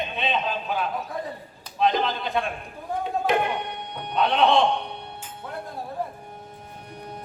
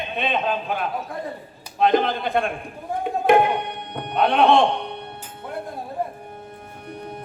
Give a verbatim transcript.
हे हरामखोरा हो काय झालं माझ्या मागे कशाला रे बाजूला हो